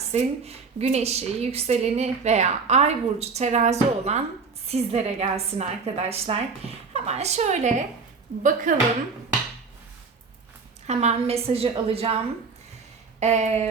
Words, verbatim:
Güneşi, yükseleni veya ay burcu terazi olan sizlere gelsin arkadaşlar. Hemen şöyle bakalım. Hemen mesajı alacağım. Ee,